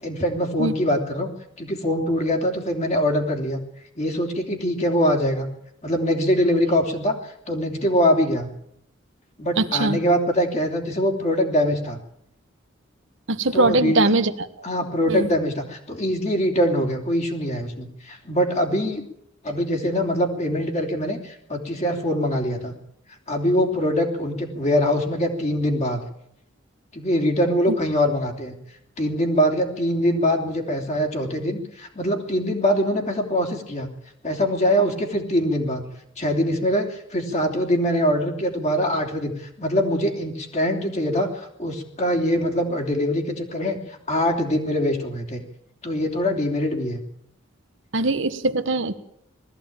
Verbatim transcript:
In fact मैं phone की हम्म। बात कर रहा हूँ, क्योंकि फोन टूट गया था तो फिर मैंने ऑर्डर कर लिया, ये सोच के कि ठीक है वो आ जाएगा। मतलब नेक्स्ट डे डिलीवरी का ऑप्शन था, तो नेक्स्ट डे वो आ भी गया। बट अच्छा। आने के बाद पता है क्या था, जैसे वो प्रोडक्ट डैमेज था। अच्छा, तो प्रोडक्ट री डैमेज है। हाँ, प्रोडक्ट हम्म। डैमेज था तो इजीली रिटर्न हो गया, कोई इशू नहीं आया उसमें। बट अभी अभी जैसे ना, मतलब पेमेंट करके मैंने पच्चीस हजार फोन मंगा लिया था। अभी वो प्रोडक्ट उनके वेयर हाउस में गया तीन दिन बाद, क्योंकि रिटर्न वो लोग कहीं और मंगाते हैं। तीन दिन बाद गया, तीन दिन बाद मुझे पैसा आया चौथे दिन। मतलब तीन दिन बाद उन्होंने पैसा प्रोसेस किया, पैसा मुझे आया उसके फिर तीन दिन बाद, छह दिन इसमें गए। फिर सातवें दिन मैंने ऑर्डर किया दोबारा, आठवें दिन। मतलब मुझे इंस्टेंट जो चाहिए था उसका, ये मतलब डिलीवरी के चक्कर में आठ दिन मेरे वेस्ट हो गए थे। तो ये थोड़ा डीमेरिट भी है। अरे इससे पता है